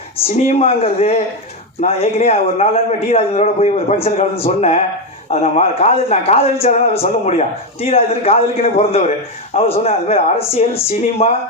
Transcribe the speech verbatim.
சினிமாங்கிறது நான் ஏற்கனவே ஒரு நாலு நாள் டி ராஜேந்திரோட போய் ஒரு ஃபங்க்ஷன் கலந்து சொன்னேன். அதை நான் காதல் நான் காதலிச்சாதான் அவர் சொல்ல முடியும். டி ராஜேந்திரன் காதலிக்கனே பிறந்தவர். அவர் சொன்னார் அது மாதிரி அரசியல் சினிமா